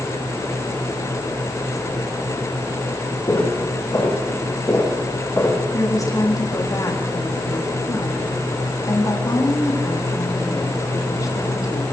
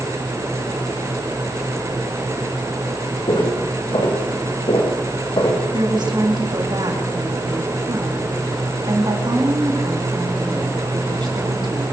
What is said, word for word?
It was time to go back. And by following the path